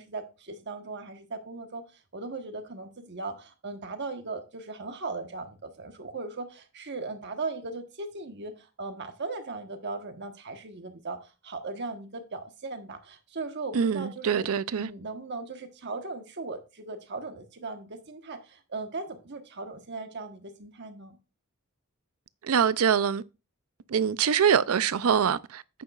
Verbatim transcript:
是在学习当中啊，还是在工作中，我都会觉得可能自己要嗯达到一个就是很好的这样一个分数，或者说是嗯达到一个就接近于呃满分的这样一个标准，那才是一个比较好的这样一个表现吧。所以说我不知道嗯，对就是对对。嗯能不能就是调整，是我这个调整的这样一个心态，嗯、该怎么就是调整现在这样的一个心态呢？了解了。嗯，其实有的时候啊，